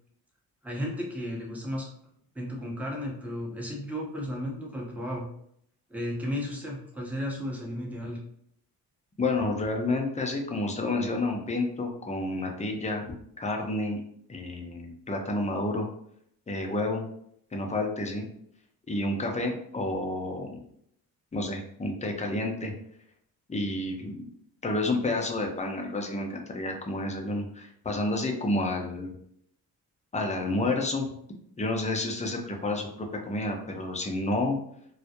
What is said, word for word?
Hay gente que le gusta más pinto con carne, pero ese yo personalmente nunca lo he probado. Eh, ¿qué me dice usted? ¿Cuál sería su desayuno ideal? Bueno, realmente así como usted lo menciona, un pinto con natilla, carne, eh, plátano maduro, eh, huevo, que no falte, sí, y un café o, no sé, un té caliente y tal vez un pedazo de pan, algo así me encantaría como desayuno. Pasando así como al, al almuerzo, yo no sé si usted se prepara su propia comida, pero si no...